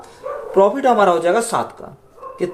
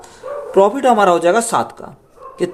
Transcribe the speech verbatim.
Profit हमारा हो जाएगा सात का।